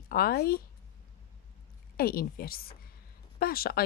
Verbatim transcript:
I A invers. باشە